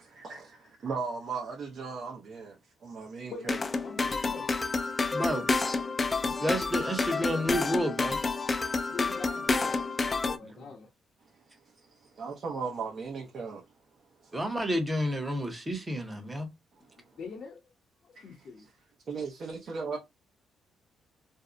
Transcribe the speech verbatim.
No, my other joint, I'm in on my main character. Bro, that's the, that should be a new rule, bro. I'm talking about my main account. Yo, I'm out there joining the room with Cece and them, yo. They in there? Today, today, today, what?